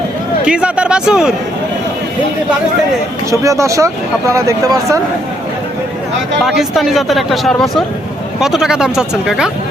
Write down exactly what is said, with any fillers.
কি জাতের বাছুর? সুপ্রিয় দর্শক, আপনারা দেখতে পাচ্ছেন পাকিস্তানি জাতের একটা ষাঁড় বাছুর। কত টাকা দাম চাচ্ছেন কাকা?